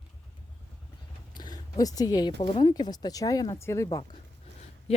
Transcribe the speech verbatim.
Ось цієї половинки вистачає на цілий бак.